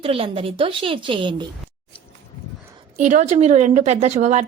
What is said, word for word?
మిత్రులందరితో share చేయండి. ఈరోజు మీరు రెండు పెద్ద శుభవార్త